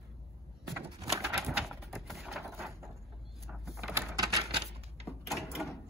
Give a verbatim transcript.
(no speech)